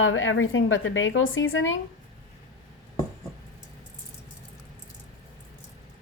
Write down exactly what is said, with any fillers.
of everything but the bagel seasoning.